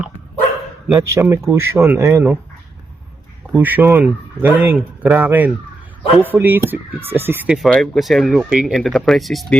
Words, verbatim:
Lahat siya may cushion. Ayan, oh. Cushion. Galing. Kraken. Hopefully, it's, it's a sixty-five kasi I'm looking and the price is this.